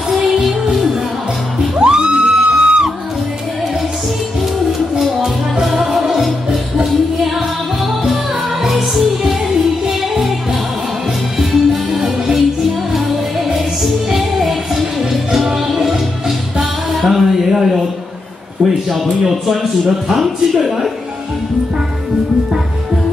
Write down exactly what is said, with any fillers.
当然也要有为小朋友专属的糖鸡队来。